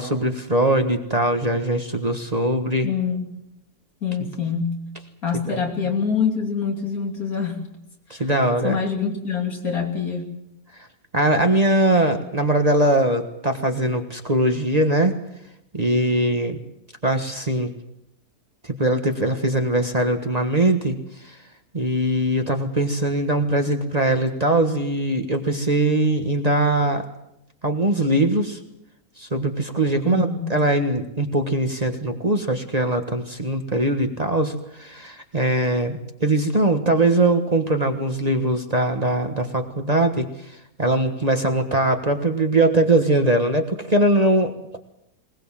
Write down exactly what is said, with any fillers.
sobre Freud e tal, já, já estudou sobre. Sim, sim, Que, sim. que, Faço da, terapia há muitos e muitos e muitos anos. que da São mais hora. de vinte anos de terapia. A, a minha namorada, ela tá fazendo psicologia, né? E eu acho assim, tipo, ela teve, ela fez aniversário ultimamente e eu tava pensando em dar um presente pra ela e tal, e eu pensei em dar alguns livros sobre psicologia. Como ela, ela é um pouco iniciante no curso, acho que ela tá no segundo período e tal. É, eu disse, não, talvez eu comprando alguns livros da, da, da faculdade, ela mo- começa a montar a própria bibliotecazinha dela, né? Porque querendo ou não,